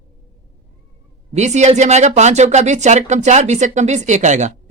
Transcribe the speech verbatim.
बीस एलसीएम आएगा, पांच चौका बीस, चार कम चार, बीस एक कम बीस, एक आएगा।